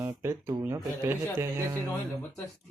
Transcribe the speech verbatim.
Petu, nhớ Pepe hết